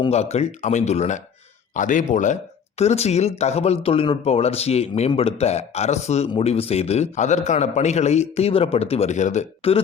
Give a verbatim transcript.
பூங்காக்கள் அமைந்துள்ளன. அதேபோல திருச்சியில் தகவல் தொழில்நுட்ப வளர்ச்சியை மேம்படுத்த அரசு முடிவு செய்து அதற்கான பணிகளை தீவிரப்படுத்தி வருகிறது. திரு